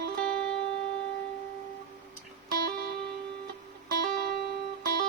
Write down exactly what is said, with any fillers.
(no speech)